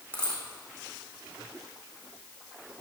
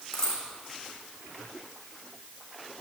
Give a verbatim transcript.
(no speech)